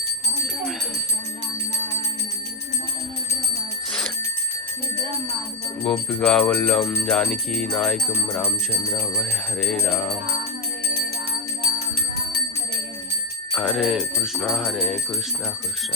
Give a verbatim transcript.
Gopika Vallabh Janaki नायकम Ramchandra Hare Ram Hare Krishna Hare Krishna Krishna